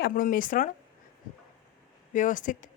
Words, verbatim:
આપણું મિશ્રણ વ્યવસ્થિત